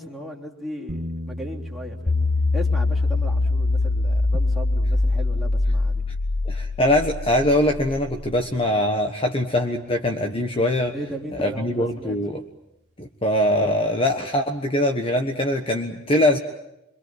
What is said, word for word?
ان هو الناس دي مجانين شويه فاهمني. اسمع يا باشا تامر عاشور والناس ال- رامي صبري والناس الحلوه اللي أنا بسمعها دي. انا عايز عايز اقول لك ان انا كنت بسمع حاتم فهمي، ده كان قديم شويه، ايه ده؟ مين ده؟ انا اغانيه عمري ما برضو. سمعته. فلا حد كده بيغني كان كان طلع